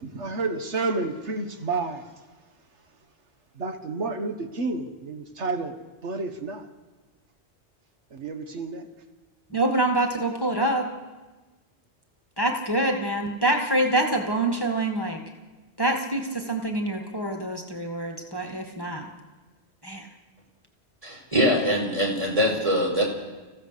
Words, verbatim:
I heard a sermon preached by Doctor Martin Luther King. It was titled, But If Not. Have you ever seen that? No, but I'm about to go pull it up. That's good, man. That phrase, that's a bone-chilling, like, that speaks to something in your core, those three words, but if not. Man. Yeah, and, and, and that, uh, that